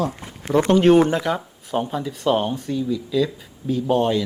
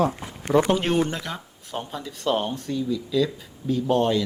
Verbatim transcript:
รถต้องยูนนะครับสองพันสิบสอง Civic เอฟ B-Boy